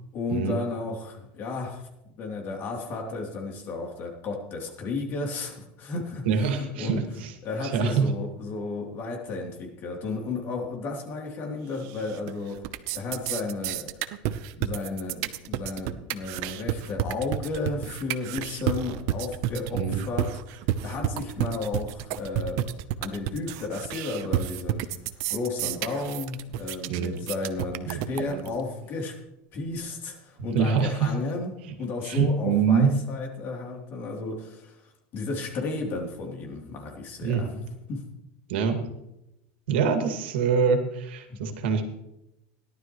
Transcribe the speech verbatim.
Und Mhm. dann auch, ja, wenn er der Aasvater ist, dann ist er auch der Gott des Krieges. Ja. Und er hat sich Ja. so, so weiterentwickelt. Und, und auch das mag ich an ihm, dass, weil also er hat seine, seine, seine äh, rechte Auge für Wissen aufgeopfert. Er hat sich mal auch äh, an den Typ der Assyr, also an diesen großen Baum, äh, mit seinem Speer aufgespießt und Ja. dann gehangen und auch so auch Mhm. Weisheit erhalten. Also dieses Streben von ihm mag ich sehr. Ja. Ja, ja das, äh, das kann ich